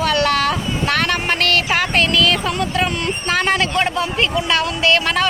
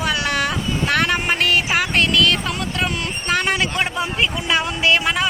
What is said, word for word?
వాళ్ళ నానమ్మని తాతయ్యని సముద్రం స్నానానికి కూడా పంపించకుండా ఉంది. మన